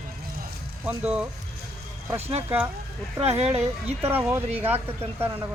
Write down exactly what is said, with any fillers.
ಒಂದು ಪ್ರಶ್ನೆಗೆ ಉತ್ತರ ಹೇಳಿ ಈ ಥರ ಹೋದ್ರೆ ಈಗ ಆಗ್ತೈತೆ ಅಂತ ನನಗೆ